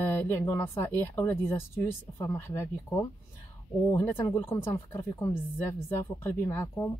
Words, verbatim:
اللي عنده نصائح اولا ديزاستوس فمرحبا بكم. وهنا تنقول لكم تنفكر فيكم بزاف بزاف وقلبي معكم،